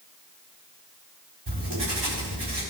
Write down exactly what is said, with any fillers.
(no speech)